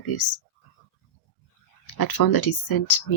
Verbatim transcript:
this. I'd found that he sent me